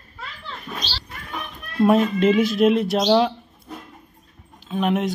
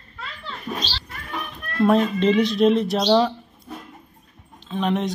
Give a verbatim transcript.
मैं डेली से डेली ज़्यादा नॉनवेज